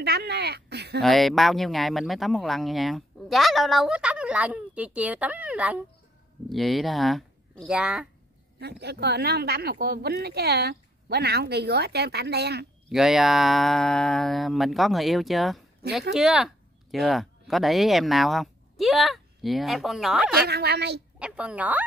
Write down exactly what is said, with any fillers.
Tắm đấy. Rồi bao nhiêu ngày mình mới tắm một lần nha? Dạ lâu lâu có tắm một lần, chiều chiều tắm một lần. Vậy đó hả? Dạ. Còn nó không tắm mà cô bính nó chứ. Bữa nào không kỳ rửa cho tạnh đen. Rồi à, mình có người yêu chưa? Dạ chưa. Chưa. Có để ý em nào không? Chưa. Vậy em còn nhỏ chị. Em còn nhỏ.